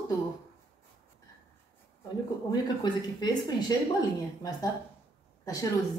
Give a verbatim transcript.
A única, a única coisa que fez foi encher de bolinha, mas tá, tá cheirosinho.